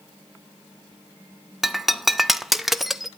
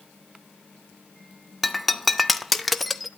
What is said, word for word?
(no speech)